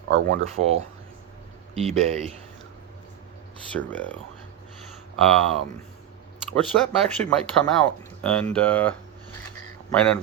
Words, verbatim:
our wonderful eBay servo, um, which that actually might come out, and uh, might end